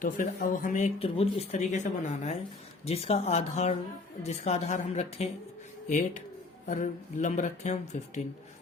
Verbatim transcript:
तो फिर अब हमें एक त्रिभुज इस तरीके से बनाना है जिसका आधार जिसका आधार हम रखें एट और लंब रखें हम फिफ्टीन।